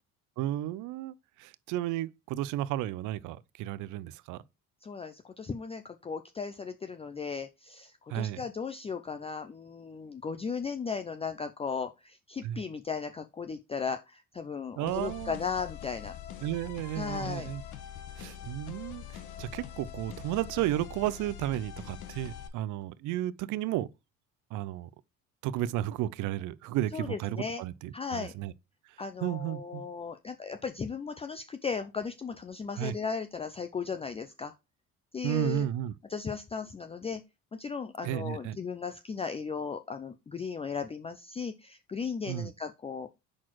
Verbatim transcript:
うーん。ちなみに今年のハロウィンは何か着られるんですか？そうなんです。今年もなんかこう期待されてるので、今はい。年はどうしようかな。うーん、ごじゅうねんだいのなんかこう、ヒッピーはい。みたいな格好で行ったら、多分驚くかああ。なみたいな。ええええええはい。ええええ。うーん。じゃ、結構こう友達を喜ばせるためにとかって、あの、いう時にも、あの、特別な服を着られる、服で気そう分を変えることもあですね。るっていうことはい。ですね。あふんふんふん。の、なんかやっぱり自分も楽しくて、他の人も楽しませはい。られたら最高じゃないですか。ってうんいう、うんうん。私はスタンスなので、もちろんあえええの、えええ。自分が好きな色、あの、グリーンを選びますし、グリーンで何うん。かこう